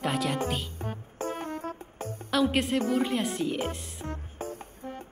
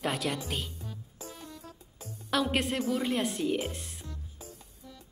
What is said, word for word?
Cállate. Aunque se burle, así es.